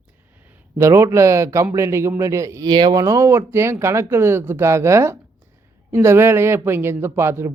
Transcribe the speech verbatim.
இந்த ரோட்டில் complaint complaint எவனோ ஒருத்தன் கணக்கெடுக்கிறதுக்காக இந்த வேலையை இப்போ இங்கேருந்து பார்த்துட்டு